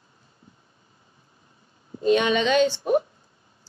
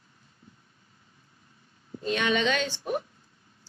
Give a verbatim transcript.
यहाँ लगा इसको